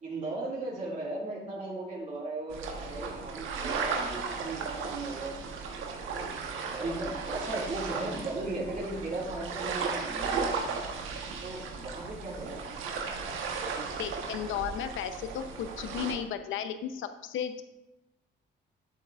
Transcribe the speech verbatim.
इंदौर में क्या चल रहा है यार? मैं इतना टाइम हो गया इंदौर आए हुए। अच्छा वो बदल गया था लेकिन तेरा पाँच तो वहाँ पे क्या बना? देख इंदौर में वैसे तो कुछ भी नहीं बदला है, लेकिन सबसे